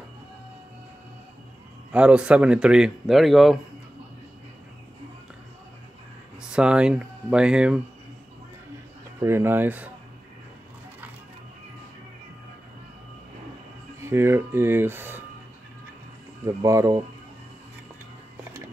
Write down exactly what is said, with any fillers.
out of seventy-three. There you go. Signed by him. Pretty nice. Here is the bottle.